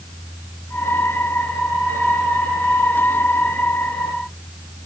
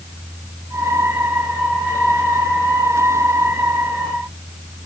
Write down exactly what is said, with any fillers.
(no speech)